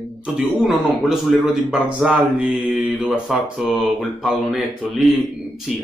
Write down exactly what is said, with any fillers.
Oddio, uno no, quello sulle ruote di Barzagli dove ha fatto quel pallonetto lì, sì,